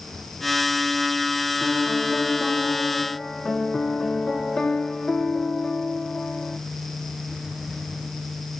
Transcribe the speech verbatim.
(no speech)